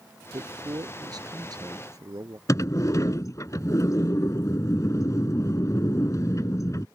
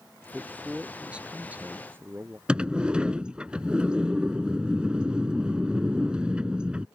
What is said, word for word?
Support is content for a while.